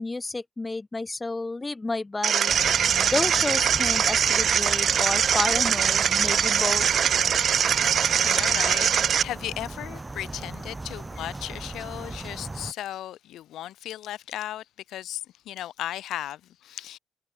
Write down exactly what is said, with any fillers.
music made my soul leave my body. Those shows turned acid rave or paranoid, maybe both. You're right. Have you ever pretended to watch a show just so you won't feel left out? Because, you know, I have.